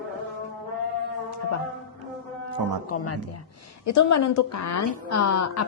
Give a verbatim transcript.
apa? Komat. Komat ya. Itu menentukan uh,